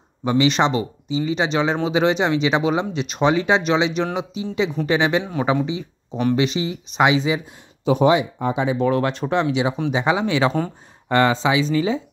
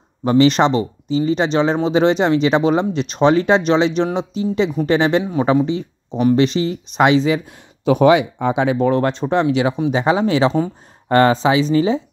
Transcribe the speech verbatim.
বা মেশাবো তিন লিটার জলের মধ্যে রয়েছে, আমি যেটা বললাম যে ছ লিটার জলের জন্য তিনটে ঘুঁটে নেবেন, মোটামুটি কম বেশি সাইজের তো হয়, আকারে বড় বা ছোট, আমি যেরকম দেখালাম এরকম সাইজ নিলে